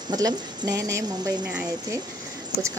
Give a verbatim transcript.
मतलब नए नए मुंबई में आए थे, कुछ